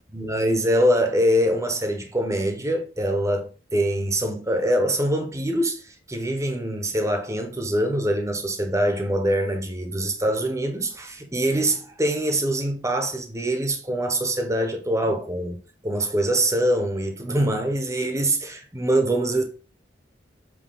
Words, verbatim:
Mas ela é uma série de comédia, ela tem, são, elas são vampiros que vivem, sei lá, quinhentos anos ali na sociedade moderna de, dos Estados Unidos, e eles têm esses, os impasses deles com a sociedade atual, com como as coisas são e tudo mais, e eles, ma- vamos dizer,